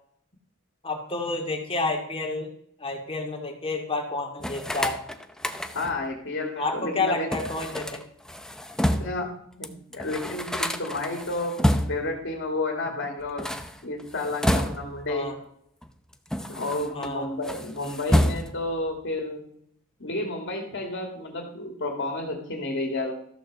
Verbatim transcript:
अब तो देखिए आईपीएल आईपीएल में देखिए एक बार कौन जीतता है। हाँ आईपीएल में आपको क्या लगता है कौन जीतेगा? लेकिन तुम्हारी तो फेवरेट टीम है वो है ना बैंगलोर, इस साल मुंबई और मुंबई में तो फिर लेकिन मुंबई का इस बार मतलब परफॉर्मेंस अच्छी नहीं रही यार।